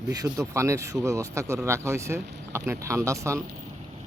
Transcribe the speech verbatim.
বিশুদ্ধ পানির সুব্যবস্থা করে রাখা হয়েছে। আপনি ঠান্ডা চান